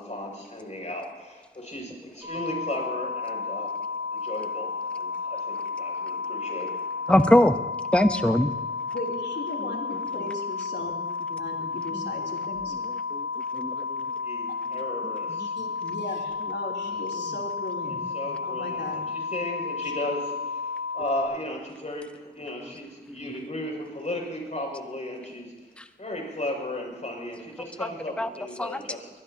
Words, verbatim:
font hanging out. But she's extremely clever and uh, enjoyable, and I think you guys would appreciate it. Oh, cool. Thanks, Jordan. Wait, is she the one who plays herself on either sides of things? The terrorist. Yeah. Oh, she is so brilliant. She's so brilliant. Oh my God. She sings and she does, uh, you know, she's very, you know, she's, you'd agree with her politically probably, and she's very clever and funny, and she just comes up with things that just